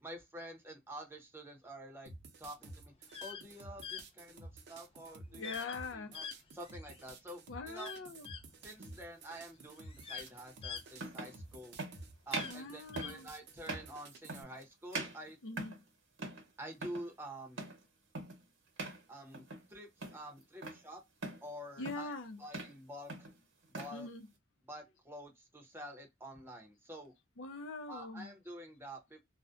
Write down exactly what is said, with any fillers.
my friends and other students are like talking to me. Oh, do you have this kind of stuff, or do you yeah. have something, something like that? So wow. you know, since then I am doing the side hustle since high school. Um, wow. And then when I turn on senior high school, I mm-hmm. I do um um thrift um thrift shop or yeah. I'm buying bulk bulk mm-hmm. bulk clothes to sell it online. So wow. uh, I am doing that.